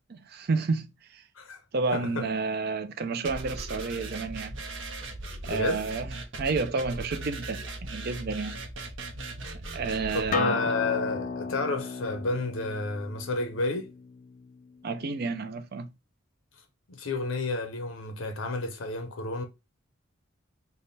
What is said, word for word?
طبعا آه، كان مشهور عندنا في السعودية زمان يعني. بجد؟ آه، أيوة طبعا مشهور جدا يعني جدا يعني. طب آه، ما تعرف باند آه، مسار إجباري؟ أكيد يعني عارفة. في أغنية ليهم كانت اتعملت في أيام كورونا.